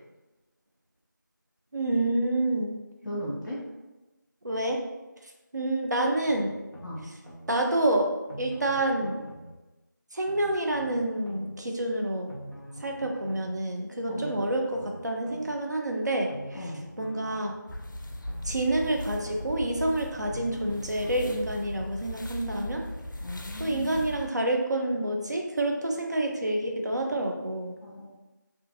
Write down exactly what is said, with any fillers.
음. 왜? 음, 나는, 나도 일단 생명이라는 기준으로 살펴보면은 그건 좀 어. 어려울 것 같다는 생각은 하는데, 어. 뭔가 지능을 가지고 이성을 가진 존재를 인간이라고 생각한다면 또 인간이랑 다를 건 뭐지? 그런 또 생각이 들기도 하더라고.